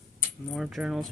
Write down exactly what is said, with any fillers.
More journals.